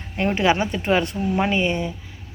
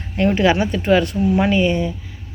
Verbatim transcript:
எங்கள் வீட்டுக்காரனா திட்டுவார், சும்மா நீ